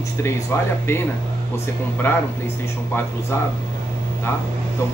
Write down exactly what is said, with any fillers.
vinte e três, vale a pena você comprar um PlayStation quatro usado, tá? Então